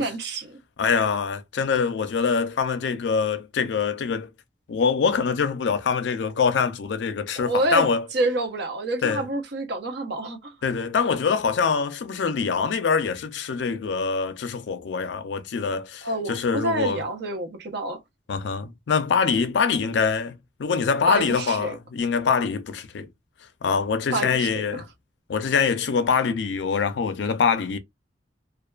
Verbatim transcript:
能吃。哎呀，真的，我觉得他们这个这个这个，我我可能接受不了他们这个高山族的这个吃法，我也但我接受不了，我觉得这还对不如出去搞顿汉堡。对对，但我觉得好像是不是里昂那边儿也是吃这个芝士火锅呀？我记得呃，就是我不如果在里昂，所以我不知道。嗯哼，那巴黎巴黎应该，如果你在巴巴黎不黎的话，吃这个，应该巴黎不吃这个啊。我之巴黎不吃这个。前也我之前也去过巴黎旅游，然后我觉得巴黎。